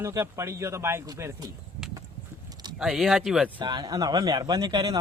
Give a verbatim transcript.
કે પડી ગયો તો બાઈક ઉપરથી. હા એ સાચી વાત છે. અને હવે મહેરબાની કરીને